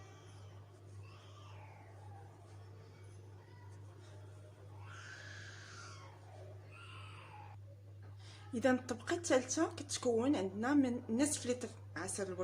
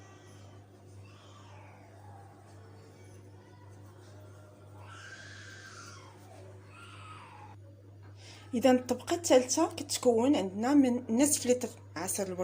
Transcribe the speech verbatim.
اذا الطبقه الثالثه كتكون عندنا من نصف لتر عسل